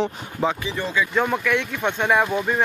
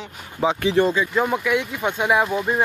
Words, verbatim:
बाकी जो कि जो मकई की फसल है वो भी